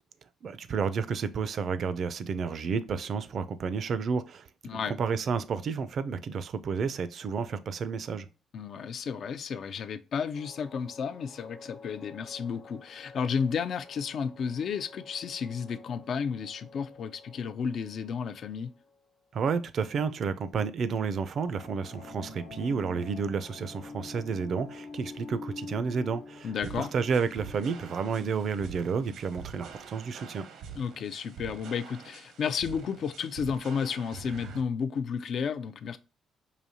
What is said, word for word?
Bah, tu peux leur dire que ces pauses servent à garder assez d'énergie et de patience pour accompagner chaque jour. Ouais. Comparer ça à un sportif, en fait, bah, qui doit se reposer, ça aide souvent à faire passer le message. Ouais, c'est vrai, c'est vrai. J'avais pas vu ça comme ça, mais c'est vrai que ça peut aider. Merci beaucoup. Alors, j'ai une dernière question à te poser. Est-ce que tu sais s'il existe des campagnes ou des supports pour expliquer le rôle des aidants à la famille? Ah ouais, tout à fait, hein, tu as la campagne Aidons les enfants de la Fondation France Répit ou alors les vidéos de l'Association française des aidants qui expliquent le quotidien des aidants. D'accord. Partager avec la famille peut vraiment aider à ouvrir le dialogue et puis à montrer l'importance du soutien. Ok, super. Bon, bah écoute, merci beaucoup pour toutes ces informations, hein. C'est maintenant beaucoup plus clair. Donc, merci.